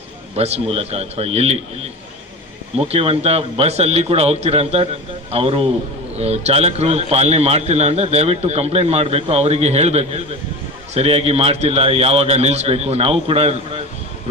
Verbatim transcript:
Bus ಮೂಲಕ ಅಥವಾ ಎಲ್ಲಿ ಮುಖ್ಯವಂತ ಬಸ್ ಅಲ್ಲಿ ಕೂಡ ಹೋಗ್ತೀರಂತ ಅವರು ಚಾಲಕರು ಪಾಲನೆ ಮಾಡ್ತಿಲ್ಲ ಅಂದರೆ ದಯವಿಟ್ಟು ಕಂಪ್ಲೇಂಟ್ ಮಾಡಬೇಕು, ಅವರಿಗೆ ಹೇಳಬೇಕು ಸರಿಯಾಗಿ ಮಾಡ್ತಿಲ್ಲ, ಯಾವಾಗ ನಿಲ್ಲಿಸ್ಬೇಕು. ನಾವು ಕೂಡ